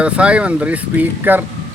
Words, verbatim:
വ്യവസായ മന്ത്രി സ്പീക്കർ